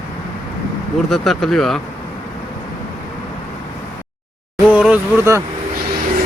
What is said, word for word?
Burada takılıyor ha. Bu horoz burada